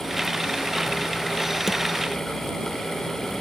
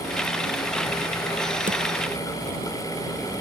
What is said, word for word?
(no speech)